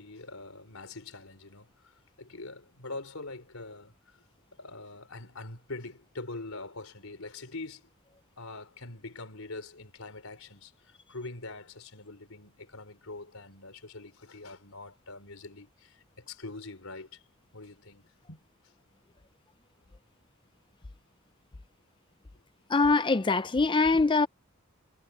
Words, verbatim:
uh, massive challenge, you know, like uh, but also like uh, uh, an unpredictable opportunity. Like cities uh, can become leaders in climate actions, proving that sustainable living, economic growth, and uh, social equity are not uh, mutually exclusive, right? What do you think? Uh, exactly, and uh,